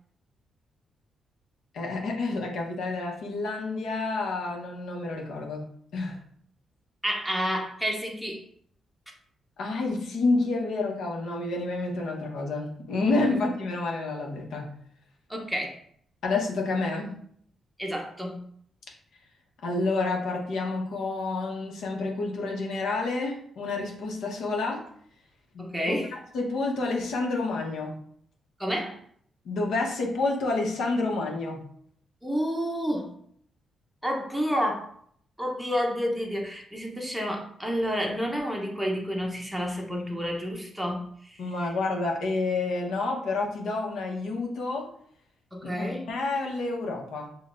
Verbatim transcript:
Eh, la capitale della Finlandia, non, non me lo ricordo. Ah, ah, Helsinki. Ah, Helsinki, è vero, cavolo, no, mi veniva in mente un'altra cosa. Infatti, meno male non l'ho detta. Ok, Adesso tocca a me. esatto. Allora, partiamo con sempre cultura generale, una risposta sola. Ok. Dov'è sepolto Alessandro Magno? Com'è? Dov'è sepolto Alessandro Magno? Uh, oddio. Oddio, oddio, oddio, oddio. Mi sento scema. Allora, non è uno di quelli di cui non si sa la sepoltura, giusto? Ma guarda, eh, no, però ti do un aiuto. Ok. Non è l'Europa.